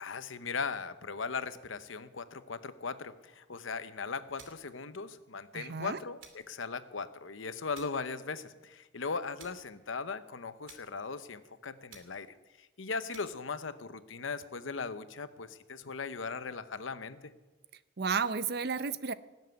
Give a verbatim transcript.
Ah, sí, mira, prueba la respiración cuatro cuatro cuatro. O sea, inhala cuatro segundos, mantén Ajá. cuatro, exhala cuatro. Y eso hazlo varias veces. Y luego hazla sentada con ojos cerrados y enfócate en el aire. Y ya si lo sumas a tu rutina después de la ducha, pues sí te suele ayudar a relajar la mente. Wow, eso de la respiración